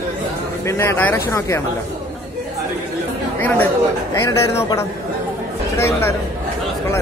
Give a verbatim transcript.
പിന്നെ ഡയറക്ഷൻ ഒക്കെ ആണല്ലോ. എങ്ങനെയുണ്ട്? എങ്ങനെയുണ്ടായിരുന്നു പടം?